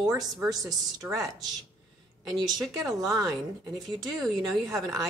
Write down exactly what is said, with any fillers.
force versus stretch. And you should get a line, and if you do, you know you have an eye